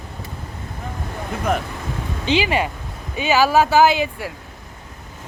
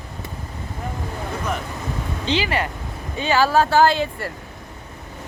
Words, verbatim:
Süper. İyi mi? İyi, Allah daha iyi etsin.